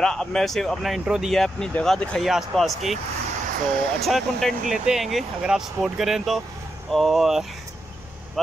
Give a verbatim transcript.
अब मैं सिर्फ अपना इंट्रो दिया है, अपनी जगह दिखाई है आसपास की, तो अच्छा कंटेंट लेते रहेंगे अगर आप सपोर्ट करें तो। और